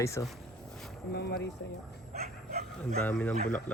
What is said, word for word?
Iso. Ma'am Marisa yan. Ang dami ng bulaklak.